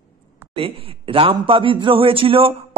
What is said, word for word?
রাম্পা বিদ্রোহ হয়েছিল